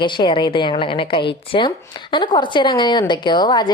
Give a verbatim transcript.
share ചെയ്ത് ഞങ്ങൾ അങ്ങനെ കഴിച്ച് അങ്ങനെ കുറച്ചു നേരം അങ്ങനെ എന്തൊക്കെയോ വാചകം